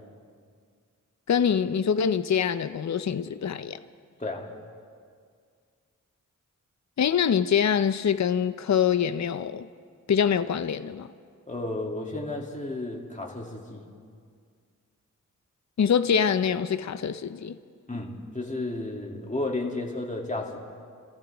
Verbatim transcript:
跟你你说跟你接案的工作性质不太一样。对啊。哎，那你接案是跟科也没有比较没有关联的吗？呃，我现在是卡车司机。你说接案的内容是卡车司机？嗯，就是我有连接车的驾驶。